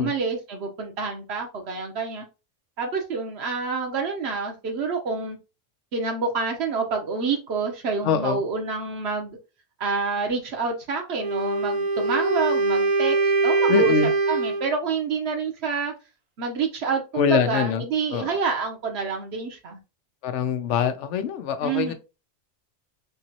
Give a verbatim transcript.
Umalis may pupuntahan pa ako ganyan-ganyan. Tapos 'yun, ah, gano'n na siguro kung kinabukasan o pag-uwi ko siya yung Oo. mauunang mag, ah, reach out sa'kin o mag tumawag, mag-text o mag-uusap Mm. kami. Pero kung hindi na rin siya mag-reach out Wala na kumbaga, 'no? eh, di Oo. hayaan ko na lang din siya. Parang ba okey na ba okey na. Mm.